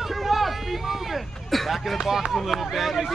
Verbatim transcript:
Two outs, be moving. Back in the box a little bit.